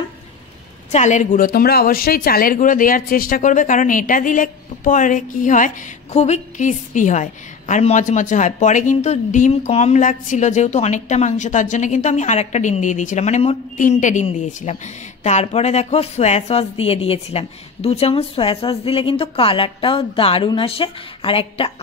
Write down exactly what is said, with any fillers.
চালের গুঁড়ো। তোমরা অবশ্যই চালের গুঁড়ো দেওয়ার চেষ্টা করবে, কারণ এটা দিলে পরে কি হয় খুবই ক্রিস্পি হয় আর মচমচে হয়। পরে কিন্তু ডিম কম লাগছিল যেহেতু অনেকটা মাংস, তার জন্য কিন্তু আমি আর একটা ডিম দিয়ে দিয়েছিলাম, মানে মোট তিনটে ডিম দিয়েছিলাম। তারপরে দেখো সয়া সস দিয়ে দিয়েছিলাম, দু চামচ সয়া সস দিলে কিন্তু কালারটাও দারুণ আসে আর একটা